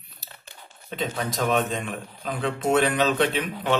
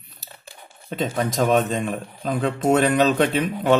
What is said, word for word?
okay, പഞ്ചവാദ്യങ്ങൾ നമുക്ക് പൂരങ്ങൾക്കും